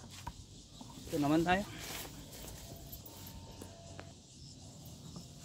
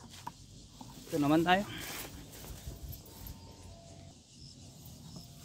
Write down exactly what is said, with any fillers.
Ito naman tayo.